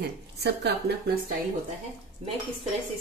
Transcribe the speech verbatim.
सबका अपना अपना स्टाइल होता है। मैं किस तरह से